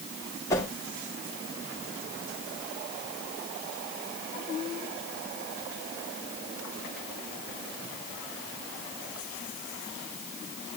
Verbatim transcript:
(no speech)